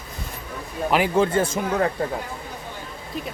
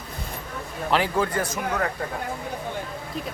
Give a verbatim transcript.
অনেক গর্জিয়াস সুন্দর একটা কাজ। ঠিক আছে।